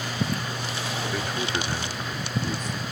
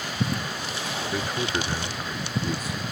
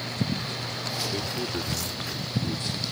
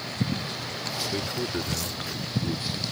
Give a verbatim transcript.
Recorded.